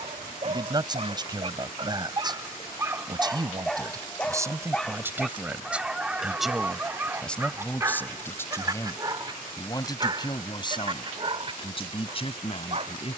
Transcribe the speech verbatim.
He did not so much care about that. What he wanted was something quite different, and Jove has not vouchsafed it to him. He wanted to kill your son, and to be chief man in